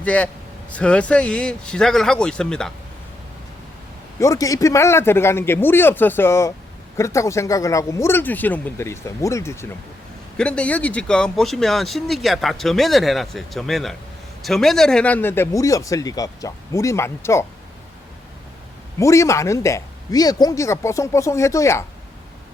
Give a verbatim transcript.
이제 서서히 시작을 하고 있습니다. 이렇게 잎이 말라 들어가는 게 물이 없어서 그렇다고 생각을 하고 물을 주시는 분들이 있어요. 물을 주시는 분. 그런데 여기 지금 보시면 신디기아 다 저면을 해놨어요. 저면을 저면을 해놨는데 물이 없을 리가 없죠. 물이 많죠. 물이 많은데 위에 공기가 뽀송뽀송 해줘야